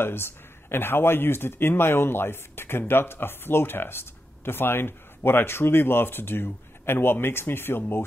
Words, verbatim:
and how I used it in my own life to conduct a flow test to find what I truly love to do and what makes me feel most